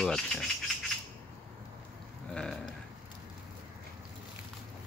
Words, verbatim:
ও আচ্ছা।